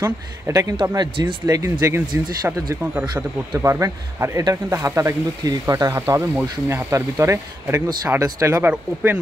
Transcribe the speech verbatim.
এটা কিন্তু আপনার জিন্স লেগিংস জেগিংস জিন্সের সাথে যে কোনো কারোর সাথে পরতে পারবেন। আর এটার কিন্তু হাতাটা কিন্তু থ্রি কোয়ার্টার হাতা হবে, মৌসুমি হাতার ভিতরে। এটা কিন্তু শার্ট স্টাইল হবে আর ওপেন